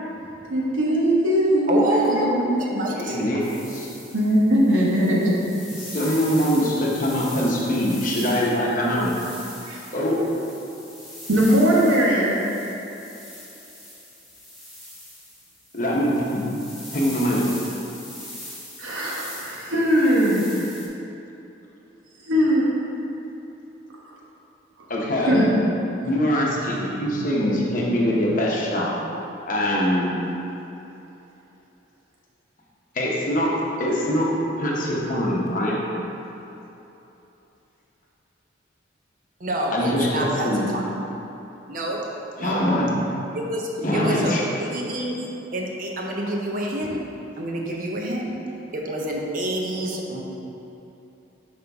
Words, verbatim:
Should I let down? Oh. The fourth period. Let me hang on. Okay. You were asking whose things hit me with your best shot. Um, it's not. It's not Patsy Cline, right? No, it's not Patsy Cline. No. Oh. It was, it was an eighties, I'm going to give you a hint. I'm going to give you a hint. It was an eighties